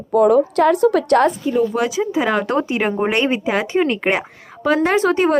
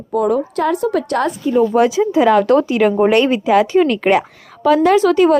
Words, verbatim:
પોળો ચારસો પચાસ કિલો વજન ધરાવતો તિરંગો લઈ વિદ્યાર્થીઓ નીકળ્યા. પંદરસોથી